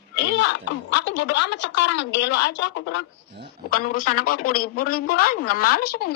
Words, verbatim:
Iya, aku bodo amat sekarang, gelo aja aku bilang. Bukan urusan aku, aku libur-libur aja, nggak males aku.